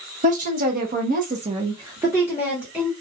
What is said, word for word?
Questions are therefore necessary, but they demand